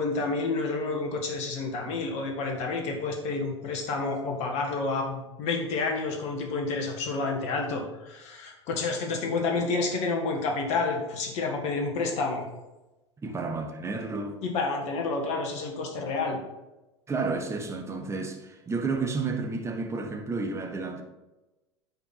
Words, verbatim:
cincuenta mil no es lo mismo que un coche de sesenta mil o de cuarenta mil, que puedes pedir un préstamo o pagarlo a veinte años con un tipo de interés absurdamente alto. Un coche de doscientos cincuenta mil tienes que tener un buen capital, siquiera para pedir un préstamo. Y para mantenerlo. Y para mantenerlo, claro, ese es el coste real. Claro, es eso. Entonces, yo creo que eso me permite a mí, por ejemplo, ir adelante.